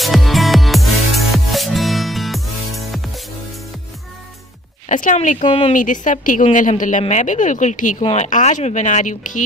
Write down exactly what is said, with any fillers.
अस्सलाम वालेकुम, उम्मीद है सब ठीक होंगे। अल्हम्दुलिल्लाह मैं भी बिल्कुल ठीक हूँ और आज मैं बना रही हूँ खीर।